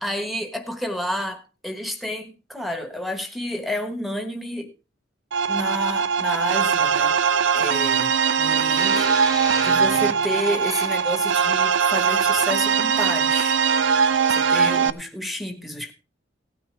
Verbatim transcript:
Aí é porque lá eles têm, claro, eu acho que é unânime na, na Ásia, né? É, no Oriente, de você ter esse negócio de fazer sucesso com pares. Você ter os, os chips, os